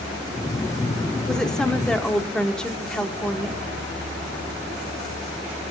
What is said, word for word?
Was it some of their old furniture from California?